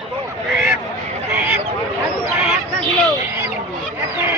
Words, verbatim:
(no speech)